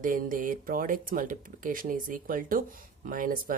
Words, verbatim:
then their products multiplication is equal to minus one.